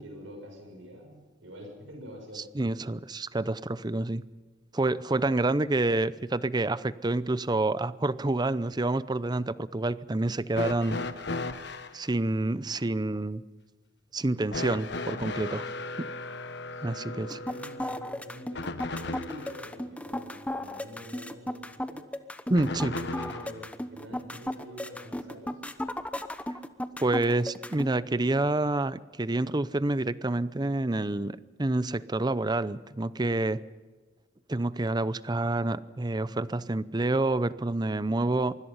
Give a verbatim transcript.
Sí, eso, eso es catastrófico, sí. Fue, fue tan grande que fíjate que afectó incluso a Portugal, nos llevamos por delante a Portugal, que también se quedaron sin, sin, sin tensión por completo. Así que sí. Sí. Pues mira, quería, quería introducirme directamente en el, en el sector laboral. Tengo que, tengo que ahora buscar eh, ofertas de empleo, ver por dónde me muevo.